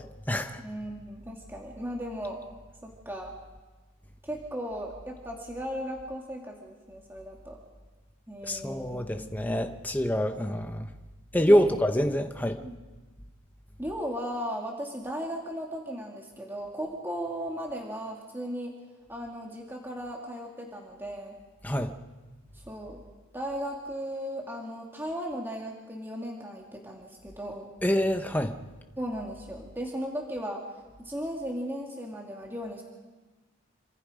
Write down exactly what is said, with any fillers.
うん、確かに。まあでも、そっか。結構、やっぱ違う学校生活ですね、それだと。へそうですね。違う。うん。え、寮とえ。か全然、はい。寮は私大学の時なんですけど、高校までは普通にあの実家から通ってたので、はい。そう大学あの台湾の大学によねんかん行ってたんですけど、えー、はい。そうなんですよ。でその時はいちねん生にねん生までは寮に